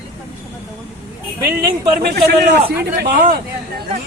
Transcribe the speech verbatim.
Building permission ಇಲ್ಲ.